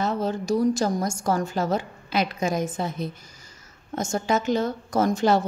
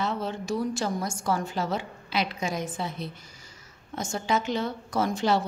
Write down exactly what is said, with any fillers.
यावर दोन चम्मच कॉर्नफ्लॉवर ॲड करायचं आहे. असं टाकलं कॉर्नफ्लॉवर